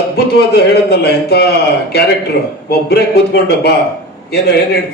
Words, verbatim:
ಅದ್ಭುತವಾದ ಹೇಳದ್ನಲ್ಲ ಎಂತ ಕ್ಯಾರೆಕ್ಟರ್, ಒಬ್ರೇ ಕೂತ್ಕೊಂಡು ಬಾ ಏನೋ ಏನ್ ಹೇಳ್ತೀನಿ